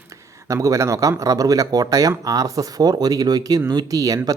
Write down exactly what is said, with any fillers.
നമുക്ക് വില നോക്കാം. റബ്ബർ വില Kottayam R S S four ഒരു കിലോയ്ക്ക് നൂറ്റി എൺപത്തി